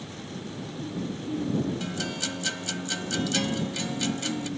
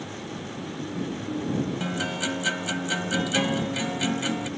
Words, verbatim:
(no speech)